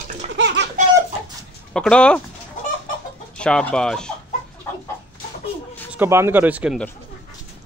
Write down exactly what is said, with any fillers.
पकड़ो, शाबाश। इसको बंद करो इसके अंदर।